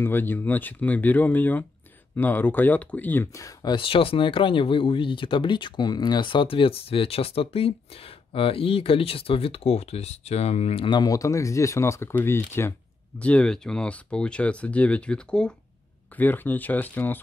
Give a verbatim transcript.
в один. Значит, мы берем ее на рукоятку, и сейчас на экране вы увидите табличку соответствия частоты и количество витков, то есть намотанных. Здесь у нас, как вы видите, девять, у нас получается девять витков к верхней части у нас